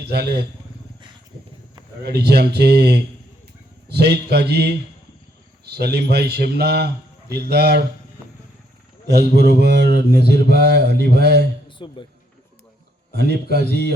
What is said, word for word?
झाले आघाडीचे आमचे सईद काजी, सलीमभाई शेमना, दिलदार, त्याचबरोबर नजीरभाई, अलीभाई, हनीफ काजी.